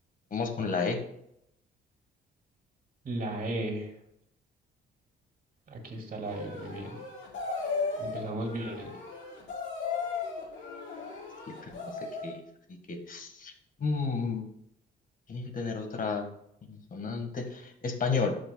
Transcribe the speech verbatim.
Vamos con la E. La E. Aquí está la E, muy bien. Empezamos bien. Sí, pero no sé qué es, así que... mm, tiene que tener otra consonante. Español.